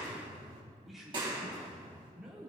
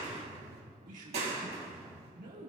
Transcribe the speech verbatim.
We should. No.